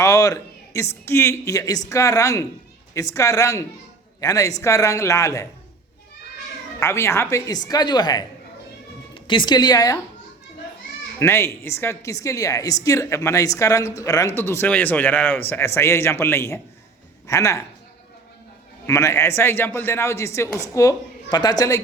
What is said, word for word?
और इसकी इसका रंग इसका रंग है ना, इसका रंग लाल है। अब यहाँ पे इसका जो है किसके लिए आया? नहीं, इसका किसके लिए आया? इसकी माने इसका रंग रंग तो दूसरे वजह से हो जा रहा है, सही एग्जाम्पल नहीं है, है ना। माने ऐसा एग्जाम्पल देना हो जिससे उसको पता चले